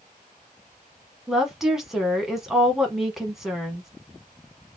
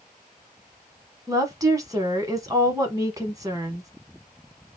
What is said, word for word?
Love, dear Sir, is all what me concerns.